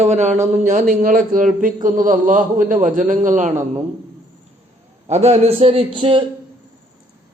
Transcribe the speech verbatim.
വനാണെന്നും ഞാൻ നിങ്ങളെ കേൾപ്പിക്കുന്നത് അള്ളാഹുവിൻ്റെ വചനങ്ങളാണെന്നും അതനുസരിച്ച്